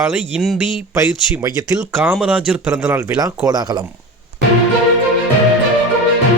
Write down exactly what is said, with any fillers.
இந்தி பயிற்சி மையத்தில் காமராஜர் பிறந்தநாள் விழா கோலாகலம்.